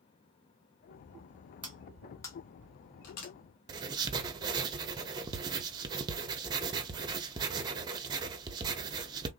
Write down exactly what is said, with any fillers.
(no speech)